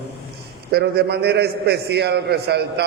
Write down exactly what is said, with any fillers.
pero de manera especial resaltar